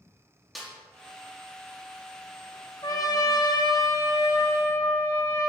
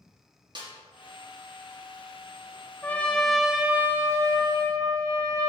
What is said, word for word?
(no speech)